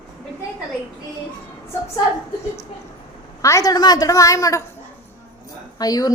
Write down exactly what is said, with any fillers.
ಆಯ್ತು ದೊಡ್ಡಮ್ಮ ದೊಡ್ಡಮ್ಮ ಆಯ್ ಮಾಡು. ಅಯ್ಯೋ